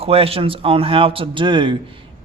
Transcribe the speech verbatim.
questions on how to do